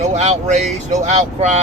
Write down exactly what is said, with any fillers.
No outrage, no outcry.